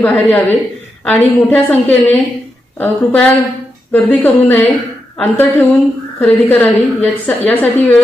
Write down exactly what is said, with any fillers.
बाहेर यावे आणि मोठ्या संख्येने कृपया गर्दी करू नये, अंतर ठेवून खरेदी करावी यासाठी वेळ